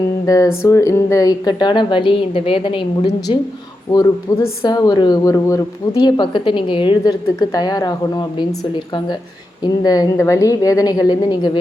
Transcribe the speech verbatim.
இந்த சூ இந்த இக்கட்டான வலி, இந்த வேதனை முடிஞ்சு ஒரு புதுசாக ஒரு ஒரு ஒரு புதிய பக்கத்தை நீங்கள் எழுதுறதுக்கு தயாராகணும் அப்படின்னு சொல்லியிருக்காங்க. இந்த இந்த வலி வேதனைகள்லேருந்து நீங்கள்